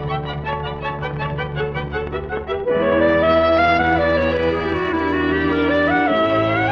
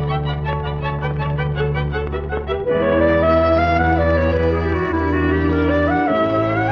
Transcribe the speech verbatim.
(no speech)